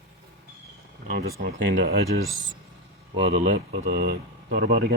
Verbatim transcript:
I'm just going to clean the edges, well, the lip of the throttle body again.